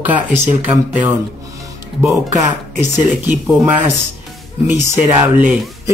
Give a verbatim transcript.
Boca es el campeón. Boca es el equipo más miserable.